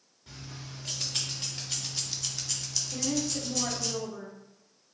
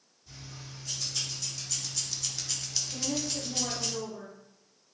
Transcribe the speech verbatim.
It makes it more eat over.